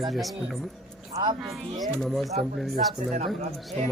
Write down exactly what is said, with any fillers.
చేసుకుంటాము. నమాజ్ కంప్లీట్ చేసుకున్నాక